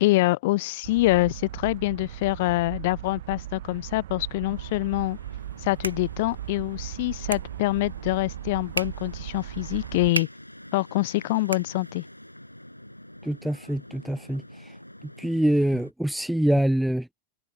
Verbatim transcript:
Et euh, aussi, euh, c'est très bien de faire, euh, d'avoir un passe-temps comme ça parce que non seulement ça te détend et aussi ça te permet de rester en bonne condition physique et par conséquent en bonne santé. Tout à fait, tout à fait. Et puis euh, aussi, il y a le,